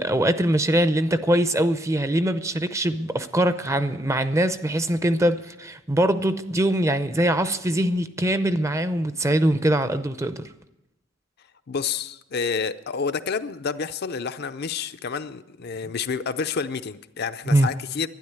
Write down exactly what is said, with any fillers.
اوقات المشاريع اللي انت كويس قوي فيها ليه ما بتشاركش بافكارك عن مع الناس، بحيث انك انت برضو تديهم يعني زي عصف ذهني كامل معاهم وتساعدهم كده على قد ما تقدر. بص، آه، هو ده كلام ده بيحصل اللي احنا مش كمان، آه، مش بيبقى فيرتشوال ميتنج، يعني احنا ساعات مم. كتير